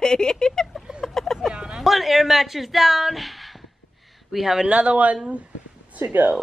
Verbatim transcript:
One air mattress down. We have another one to go.